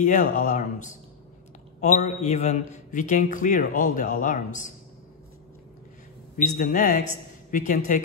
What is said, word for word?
E L alarms, or even we can clear all the alarms. With the next, we can take